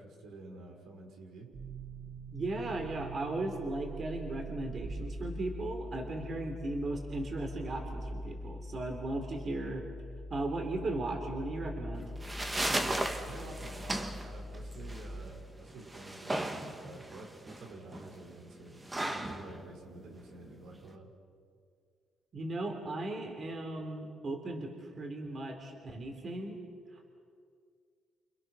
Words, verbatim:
Interested in uh, film and T V? Yeah, yeah. I always like getting recommendations from people. I've been hearing the most interesting options from people, so I'd love to hear uh, what you've been watching. What do you recommend? You know, I am open to pretty much anything.